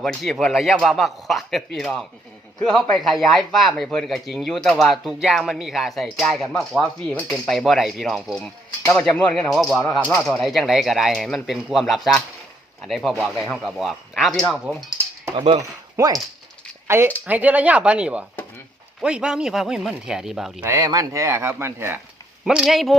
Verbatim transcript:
บัญชีเพิ่นระยะว่ามากกว่าพี่น้องคือเขาไปขยายฟาร์มให้เพิ่นก็จริงอยู่แต่ว่าทุกอย่างมันมีค่าใช้จ่ายกันมากกว่าฟรีมันเป็นไปบ่ได้พี่น้องผมแต่ว่าจำนวนเงินเขาก็บอกนะครับเนาะเท่าใดจังไดก็ได้ให้มันเป็นความลับซะอันใดพอบอกได้เฮาก็บอกอ้าวพี่น้องผมมาเบิ่งห้วยไอ้ให้เทระยะปานนี้บ่โอ้ยบ้ามีว่าบ่มันแท้ดีบ่าวดิแท้มันแท้ครับมันแท้มันใหญ่โพ